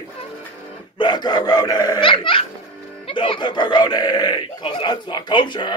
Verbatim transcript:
Macaroni! No pepperoni! Cause that's not kosher!